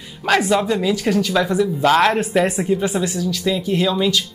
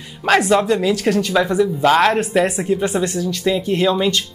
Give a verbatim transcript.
Mas obviamente que a gente vai fazer vários testes aqui para saber se a gente tem aqui realmente